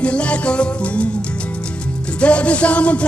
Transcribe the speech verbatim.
like a fool, 'cause there'll be someone